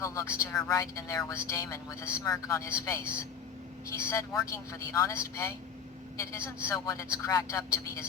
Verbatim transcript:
looks to her right and there was Damon with a smirk on his face. He said working for the honest pay? It isn't, so what it's cracked up to be is